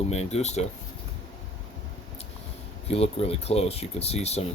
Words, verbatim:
Mangusta. If you look really close, you can see some